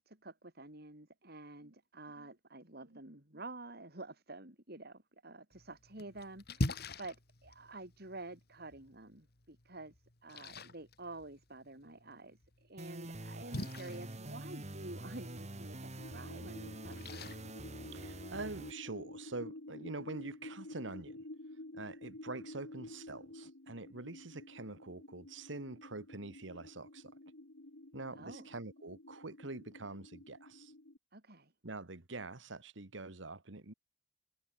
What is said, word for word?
to cook with onions, and uh, I love them raw. I love them, you know, uh, to saute them, but I dread cutting them because uh, they always bother my eyes. And I am curious, why do onions make us cry when we cut them? Um, sure. So, uh, you know, when you cut an onion, uh, it breaks open cells and it releases a chemical called syn-propanethiol oxide. Now, this Oh, chemical quickly becomes a gas. okay. Now, the gas actually goes up and it